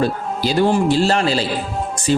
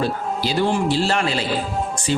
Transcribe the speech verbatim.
எதுவும் இல்லா நிலை.